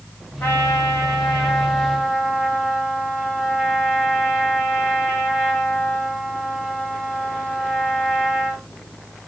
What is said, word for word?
(no speech)